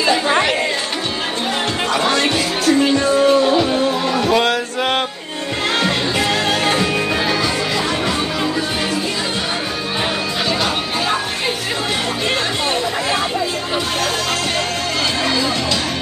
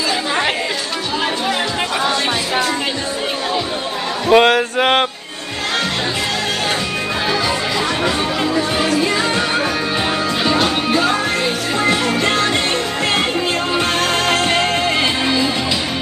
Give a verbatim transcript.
What's up?